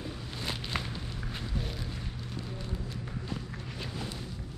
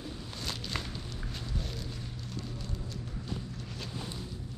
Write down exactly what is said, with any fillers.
(no speech)